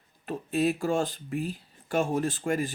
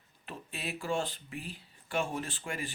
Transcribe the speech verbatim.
तो ए cross B का whole square is